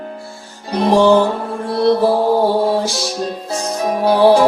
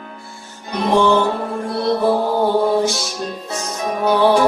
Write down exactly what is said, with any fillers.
멀고 싶소.